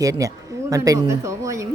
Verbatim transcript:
เคสเนี่ยมันเป็น